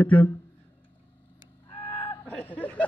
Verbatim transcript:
Good.